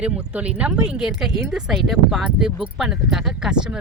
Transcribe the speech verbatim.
முத்தொலி. நம்ம இங்கே இருக்க இந்த சைட்டை பார்த்து புக் பண்ணதுக்காக கஸ்டமர்